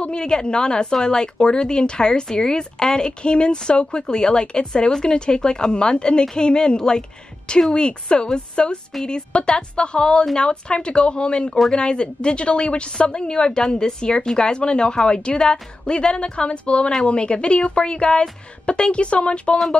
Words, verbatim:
told me to get Nana, so I like ordered the entire series and it came in so quickly. Like it said it was gonna take like a month and they came in like two weeks, so it was so speedy. But that's the haul. Now it's time to go home and organize it digitally, which is something new I've done this year. If you guys want to know how I do that, leave that in the comments below and I will make a video for you guys. But thank you so much, Bowl and Book